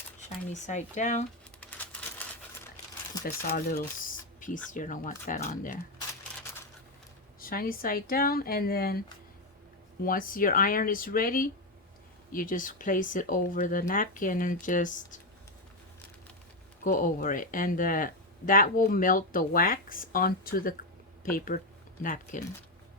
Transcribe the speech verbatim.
shiny side down. I think I saw a little piece here. I don't want that on there. Shiny side down, and then once your iron is ready, you just place it over the napkin and just go over it, and uh, that will melt the wax onto the paper napkin.